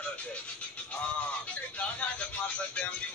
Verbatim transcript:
हाँ, गाना जब मार सकते हैं हम भी।